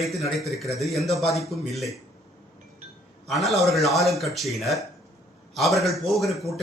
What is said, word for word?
நடத்திருக்கிறது, எந்த பாதிப்பும் இல்லை. ஆனால் அவர்கள் ஆளுங்கட்சியினர் அவர்கள் போகிற கூட்ட